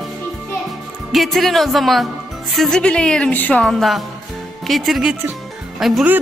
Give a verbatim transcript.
Getirin o zaman. Sizi bile yerim şu anda. Getir getir. Ay buraya